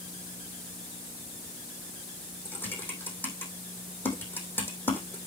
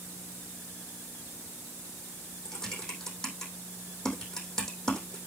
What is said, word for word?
(no speech)